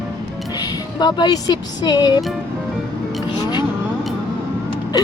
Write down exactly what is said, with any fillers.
Bye-bye, sip-sip.